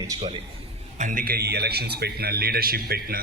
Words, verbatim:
అందుకే ఈ ఎలక్షన్స్ పెట్టిన లీడర్షిప్ పెట్టిన